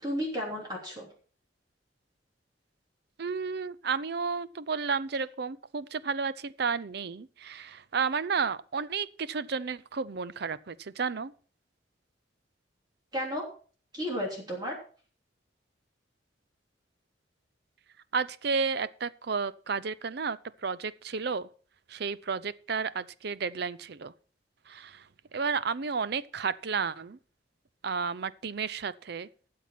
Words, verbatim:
তুমি কেমন আছো? উম আমিও তো বললাম যেরকম খুব যে ভালো আছি তা নেই। আমার না অনেক কিছুর জন্য খুব মন খারাপ হয়েছে জানো। কেন? কি হয়েছে তোমার? আজকে একটা ক- কাজের কা- না একটা প্রজেক্ট ছিল। সেই প্রজেক্টটার আজকে ডেডলাইন ছিল। এবার আমি অনেক খাটলাম আহ, আমার টিমের সাথে।